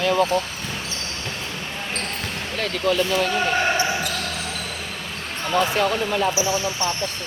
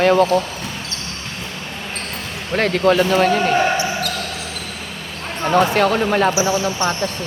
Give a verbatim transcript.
Ewan ko. Wala, hindi ko alam naman yun eh. Ano kasi ako, lumalaban ako ng patas eh.